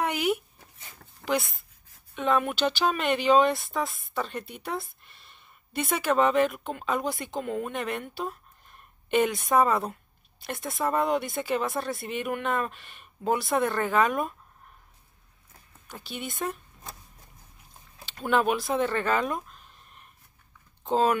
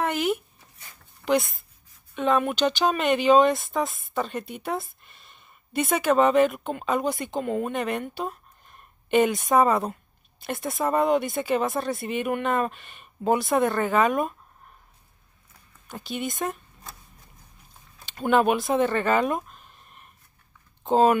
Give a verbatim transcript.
Ahí, pues, la muchacha me dio estas tarjetitas. Dice que va a haber como, algo así como un evento el sábado. Este sábado dice que vas a recibir una bolsa de regalo. Aquí dice una bolsa de regalo con